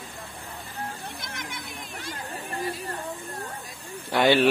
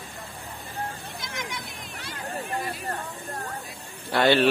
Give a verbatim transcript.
I